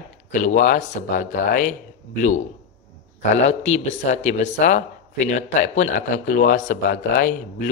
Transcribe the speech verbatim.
keluar sebagai blue. Kalau T besar T besar, phenotype pun akan keluar sebagai blue.